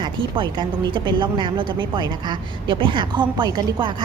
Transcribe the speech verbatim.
หาที่ปล่อยกันตรงนี้จะเป็นร่องน้ำเราจะไม่ปล่อยนะคะเดี๋ยวไปหาคลองปล่อยกันดีกว่าค่ะ